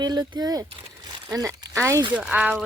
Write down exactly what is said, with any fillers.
પેલું થયું અને આઈ જો આ